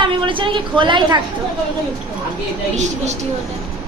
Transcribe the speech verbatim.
আমি বলেছিলাম কি খোলাই থাকতো, বৃষ্টি বৃষ্টি হলে